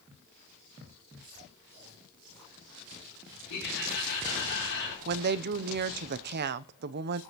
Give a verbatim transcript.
When they drew near to the camp, the woman